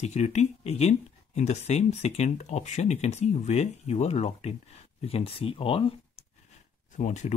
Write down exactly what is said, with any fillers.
security. Again, in the same second option, you can see where you are logged in. You can see all. So once you do